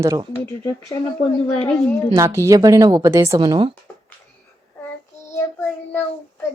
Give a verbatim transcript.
నాకు ఇయ్యబడిన ఉపదేశమును